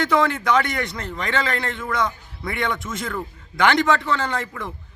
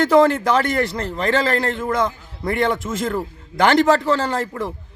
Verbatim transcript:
తోని దాడి చేసినాయి వైరల్ అయినాయి కూడా మీడియాలో చూసిర్రు దాన్ని పట్టుకోనన్నా ఇప్పుడు